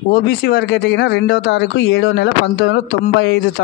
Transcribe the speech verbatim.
OBC వారికి అయితే రెండవ తారీఖు ఏడవ నెల పంతొమ్మిది వందల తొంభై ఐదు